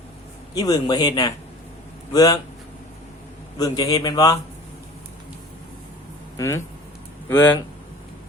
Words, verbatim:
อีเวึงมาเฮ็ดนะเวึงเวึงจะเฮ็ดเป็นบ่หืมเวึง